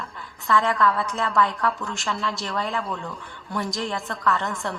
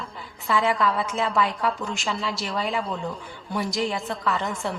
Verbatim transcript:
साऱ्या गावातल्या बायका पुरुषांना जेवायला बोलव, म्हणजे याचं कारण समजेल.